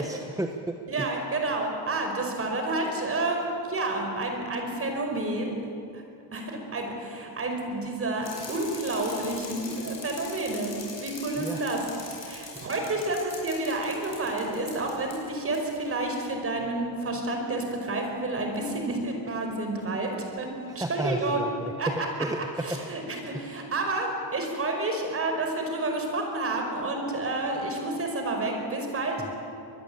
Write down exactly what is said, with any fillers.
Ja, genau. Ah, das war dann halt äh, ja, ein, ein Phänomen, ein, ein dieser unglaublichen Phänomene. Wie cool ist ja. das? Freut mich, dass es dir wieder eingefallen ist, auch wenn es dich jetzt vielleicht für deinen Verstand, der es begreifen will, ein bisschen in den Wahnsinn treibt. Entschuldigung. Aber ich freue mich, dass wir drüber gesprochen haben und ich muss jetzt aber weg. Bis bald.